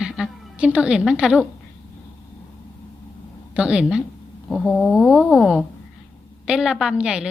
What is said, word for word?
อ่ะชิมตัวอื่นบ้างค่ะลูกตัวอื่นบ้างโอ้โหเต้นระบำใหญ่เลย